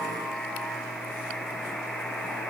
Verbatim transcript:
(no speech)